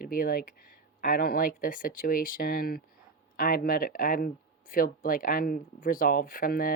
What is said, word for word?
to be like, I don't like this situation. I'm, med- I'm feel like I'm resolved from this.